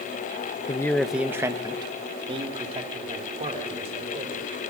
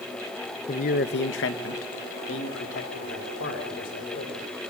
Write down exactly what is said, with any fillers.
The rear of the entrapment. Being protected by the forest.